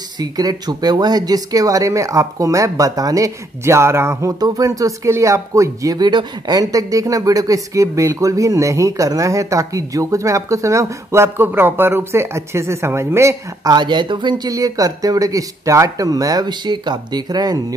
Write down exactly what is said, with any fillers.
Secret छुपे हुए हैं जिसके बारे में आपको मैं बताने जा रहा हूं। तो फ्रेंड्स उसके लिए आपको ये वीडियो एंड तक देखना, वीडियो को स्किप बिल्कुल भी नहीं करना है ताकि जो कुछ मैं आपको समझाऊं वो आपको प्रॉपर रूप से अच्छे से समझ में आ जाए। तो फ्रेंड्स चलिए करते हैं वीडियो की स्टार्ट। मैं अभिषेक, आप देख रहे हैं